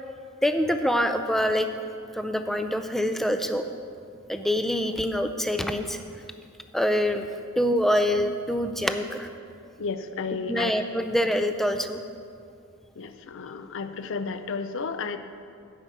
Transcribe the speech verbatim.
Take the pro uh, like from the point of health also. Uh, daily eating outside means uh, too oil, too junk. Yes, It I may I affect their health also. yes, uh, I prefer that also. I